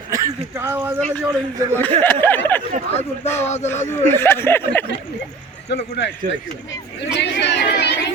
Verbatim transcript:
काय वाजायला जेवढं अजून दहा वाजायला अजून चलो गुड नाईट.